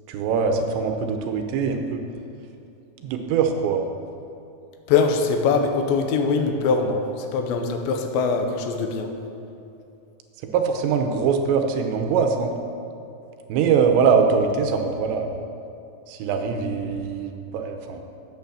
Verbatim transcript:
Tu vois, cette forme un peu d'autorité et un peu de peur, quoi. Peur, je sais pas, mais autorité, oui, mais peur, non. C'est pas bien, parce que la peur, c'est pas quelque chose de bien. C'est pas forcément une grosse peur, tu sais, une angoisse, hein. Mais euh, voilà, autorité, c'est en mode, voilà. S'il arrive, il... bah, enfin,